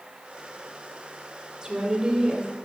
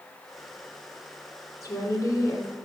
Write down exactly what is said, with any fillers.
Serenity